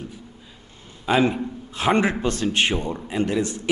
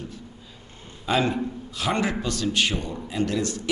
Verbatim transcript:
I'm one hundred percent sure, and there is